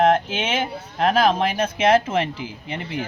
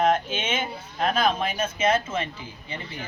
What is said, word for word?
ए है ना माइनस क्या है ट्वेंटी यानी बी।